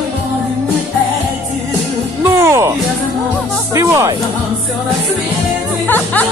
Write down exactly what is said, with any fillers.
Ну! Спевай!